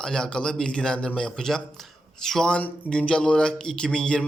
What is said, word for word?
alakalı bilgilendirme yapacağım. Şu an güncel olarak iki bin yirmi